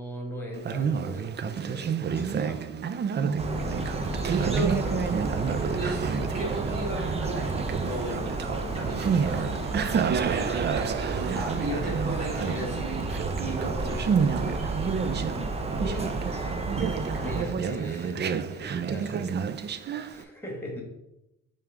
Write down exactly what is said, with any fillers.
Oh, no, I don't know. Are we in competition? What do you think? I don't know. I don't think we're in competition. I think we're right now. I'm not really happy with you. I think we're on the top. Yeah. Faster than others. I don't feel like I'm in competition. No, you really should. You should. Really, the kind of voice. Yeah, we really do. Do you think we're in competition now?